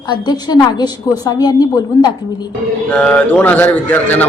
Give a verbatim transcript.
अध्यक्ष नागेश गोसावी यांनी बोलवून दाखविली. दोन हजार विद्यार्थ्यांना